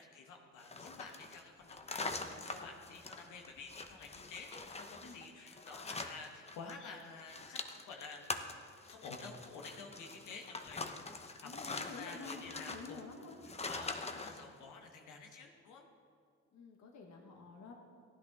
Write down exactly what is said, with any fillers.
kỳ vọng và muốn bạn đi theo cái con đường các bạn đi theo đam mê, bởi vì đi theo ngành kinh tế thì không có cái gì đó là quá là gọi là không ổn đâu, không ổn định đâu, vì kinh tế nhiều người học ra người đi làm cũng giàu có là thành đạt đấy chứ, đúng không? Ừ, có thể là họ nó